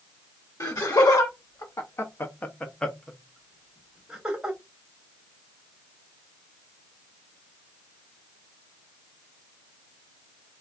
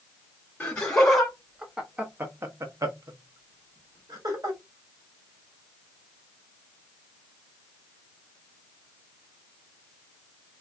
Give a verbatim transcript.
(no speech)